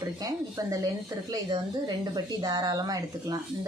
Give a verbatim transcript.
போட்டிருக்கேன். இப்போ இந்த லென்த் இருக்குல்ல, இதை வந்து ரெண்டு பட்டி தாராளமாக எடுத்துக்கலாம். இந்த